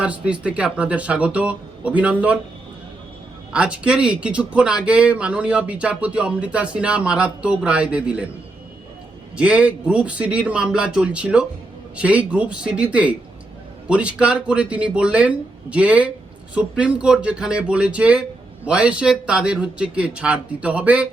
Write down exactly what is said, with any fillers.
Speech থেকে আপনাদের স্বাগত অভিনন্দন। আজকেরই কিছুক্ষণ আগে মাননীয় বিচারপতি অমৃতা সিনহা মারাত্মক রায় দিয়ে দিলেন। যে গ্রুপ সিডির মামলা চলছিল সেই গ্রুপ সিডিতে পরিষ্কার করে তিনি বললেন যে সুপ্রিম কোর্ট যেখানে বলেছে বয়সের তাদের হচ্ছে কে ছাড় দিতে হবে,